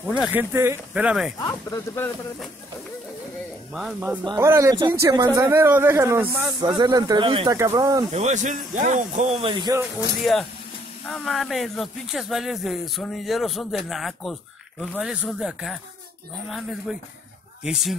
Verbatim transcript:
Una gente, espérame. Ah, espérate, espérate, espérate. Mal, mal, mal. Órale, pinche manzanero, déjanos más, hacer la entrevista, espérame. Cabrón. Te voy a decir cómo, cómo me dijeron un día. No mames, los pinches bailes de sonideros son de nacos. Los bailes son de acá. No mames, güey. Y sin